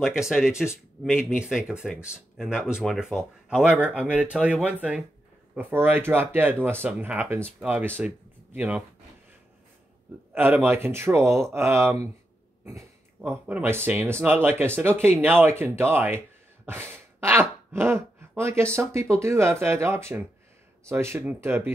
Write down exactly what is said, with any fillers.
like I said, it just made me think of things, and that was wonderful. However, I'm going to tell you one thing before I drop dead, unless something happens, obviously, you know, out of my control. Um, well, what am I saying? It's not like I said, okay, now I can die. ah, ah, well, I guess some people do have that option, so I shouldn't uh, be